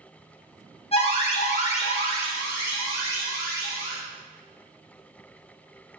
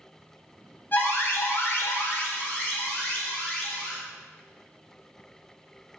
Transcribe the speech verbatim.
(no speech)